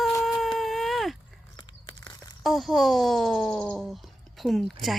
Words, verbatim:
โอ้โหภูมิใจ